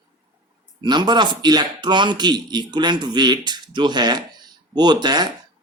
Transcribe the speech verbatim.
number of electron की equivalent weight जो है वो होता है